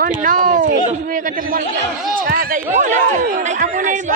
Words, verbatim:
Oh no!